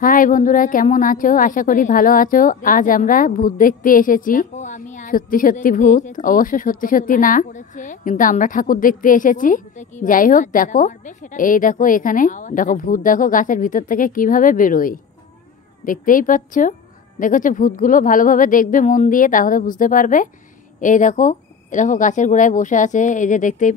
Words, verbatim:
High বন্ধুরা, কেমন আছো? আশা করি ভালো আছো। আজ আমরা ভূত দেখতে এসেছি। সত্যি সত্যি ভূত, অবশ্য সত্যি সত্যি না, কিন্তু আমরা ঠাকুর দেখতে এসেছি। যাই হোক, দেখো এই দেখো এখানে দেখো ভূত, দেখো গাছের ভিতর থেকে কিভাবে বেরোয়, দেখতেই পাচ্ছ। দেখেছো ভূতগুলো? ভালোভাবে দেখবে মন দিয়ে, তাহলে বুঝতে পারবে। এই দেখো দেখো গাছের গোড়ায় বসে আছে, এই যে দেখতেই